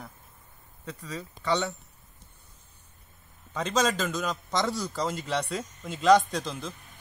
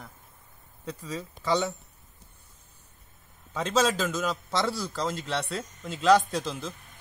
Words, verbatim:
எத்துது கல்ல ಪರಿಬಲಡ್ಡುಂಡು ನಾ ಪರದು ಒಂಜಿ ಗ್ಲಾಸ್ ಒಂಜಿ ಗ್ಲಾಸ್ ತೆತ್ತೊಂದು